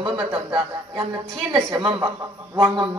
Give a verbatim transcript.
ꯃꯇꯝꯗ ꯌꯥꯝꯅ ꯊꯤꯅ ꯁꯦꯝꯃꯝꯕ ꯋꯥꯉꯝ